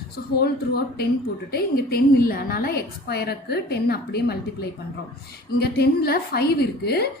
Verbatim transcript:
So whole through out ten போட்டுட்டு இங்கே ten இல்லை, அதனால் எக்ஸ் ஸ்கொயருக்கு டென் அப்படியே மல்டிப்ளை பண்ணுறோம். இங்கே டென்னில் ஃபைவ் இருக்குது,